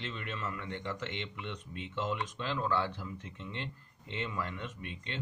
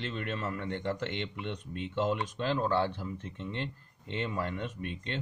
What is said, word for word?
पिछली वीडियो में हमने देखा था ए प्लस बी का होल स्क्वायर और आज हम सीखेंगे ए माइनस बी के